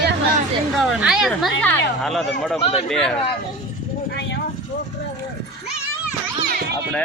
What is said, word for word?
હાલો તો મોટો બધો બે આપણે